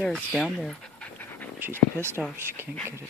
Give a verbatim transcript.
There, it's down there. She's pissed off she can't get it.